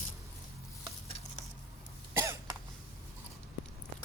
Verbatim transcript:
(no speech)